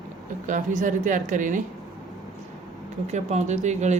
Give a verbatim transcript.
ਕਾਫੀ ਸਾਰੇ ਤਿਆਰ ਕਰੇ ਨੇ, ਕਿਉਂਕਿ ਆਪਾਂ ਉਹਦੇ 'ਤੇ ਗਲੇ